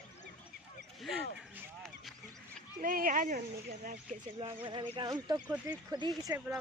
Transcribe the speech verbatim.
नहीं आज मन नहीं कर रहा आपके से ब्लॉग बनाने का। हम तो खुद ही खुद ही से ब्लॉग